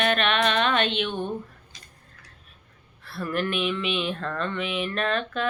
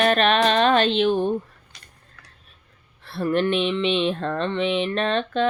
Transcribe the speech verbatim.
करायो अंगने में हमें न कर